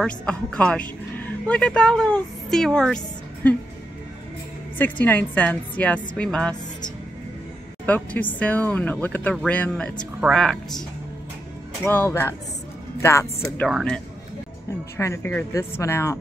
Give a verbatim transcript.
Oh gosh, look at that little seahorse. sixty-nine cents. Yes, we must. Spoke too soon. Look at the rim. It's cracked. Well, that's, that's a darn it. I'm trying to figure this one out.